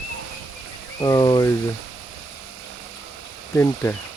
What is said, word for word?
ওই যে তিনটে